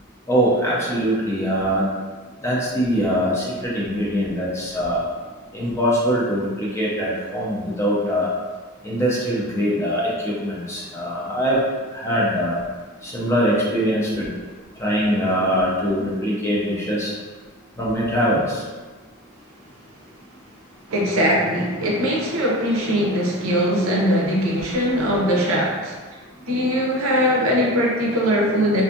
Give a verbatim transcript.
Oh, absolutely. Uh, that's the uh, secret ingredient that's uh, impossible to replicate at home without uh, industrial grade uh, equipments. Uh, I've had uh, similar experience with trying uh, to replicate dishes from my travels. Exactly. It makes you appreciate the skills and dedication of the chefs. Do you have any particular food